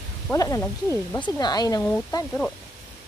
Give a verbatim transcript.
Wala na lagi. Basig na ay nangutan pero